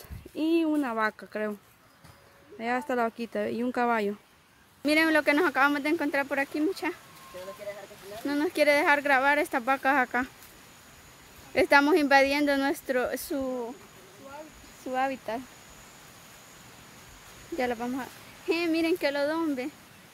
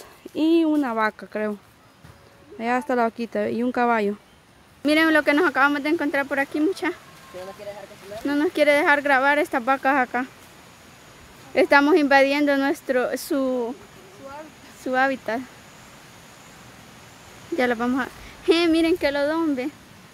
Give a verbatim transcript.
y una vaca, creo. Allá está la vaquita y un caballo. Miren lo que nos acabamos de encontrar por aquí, muchachos. No nos quiere dejar grabar estas vacas acá. Estamos invadiendo nuestro su, su hábitat. Ya las vamos a... ¡Eh, miren qué lodón, ve!